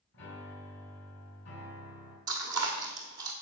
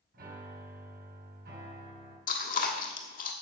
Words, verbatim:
(no speech)